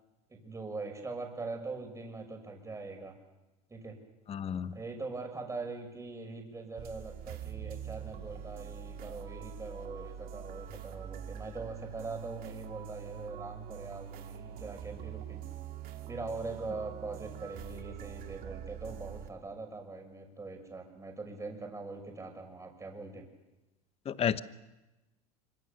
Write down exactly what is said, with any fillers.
एक जो extra work करे तो उस दिन में तो थक जाएगा। ठीक है। हाँ। यही तो वर्क आता है कि यही प्रेशर लगता है कि एच आर ने बोलता है यही करो यही करो ऐसा करो ऐसा करो बोल के मैं तो वैसे करा तो वो नहीं बोलता ये आराम करे आप जरा के फिर फिर और एक प्रोजेक्ट करेंगे ऐसे ऐसे बोल के तो बहुत सताता था भाई। मैं तो एच आर मैं तो रिजाइन करना बोल के चाहता हूँ। आप क्या बोलते हैं? तो एच